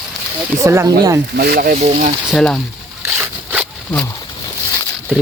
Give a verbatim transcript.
Isa lang yan. Malaki bunga. Isa lang. Oh.